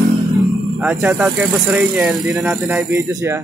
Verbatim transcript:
At shoutout kay Boss Rainiel, di na natin na i-video siya.